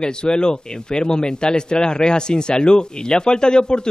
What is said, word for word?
el suelo, enfermos mentales tras las rejas sin salud y la falta de oportunidades